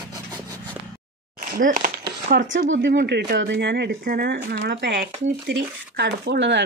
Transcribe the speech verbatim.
ഇത് കുറച്ച് ബുദ്ധിമുട്ട് കേട്ടോ. അത് ഞാൻ എടുക്കാൻ നമ്മളെ പാക്കിങ് ഇത്തിരി കടുപ്പമുള്ളതാണ്.